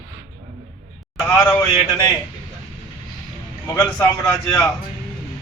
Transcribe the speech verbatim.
పదహారవ ఏటనే మొఘల్ సామ్రాజ్య